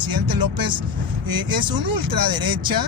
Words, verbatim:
presidente López eh, es un ultraderecha